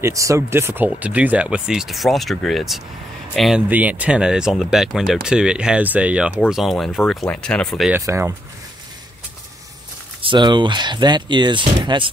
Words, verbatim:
It's so difficult to do that with these defroster grids. And the antenna is on the back window too. It has a uh, horizontal and vertical antenna for the F M. So that is, that's